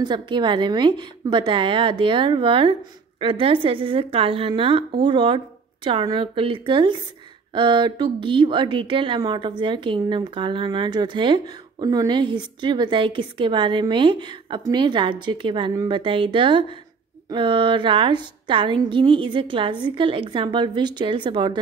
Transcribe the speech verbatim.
सबके बारे में बताया। देयर वर अदर्स जैसे काल्हाना who rot चाणक्यल्स to give a detail amount of their kingdom. काल्हाना जो थे उन्होंने हिस्ट्री बताई किसके बारे में, अपने राज्य के बारे में बताई। The Raj तारंगिनी is a classical example which tells about the